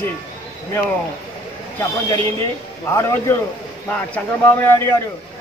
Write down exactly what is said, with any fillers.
మేము చెప్పడం జరిగింది. ఆ రోజు మా చంద్రబాబు నాయుడు గారు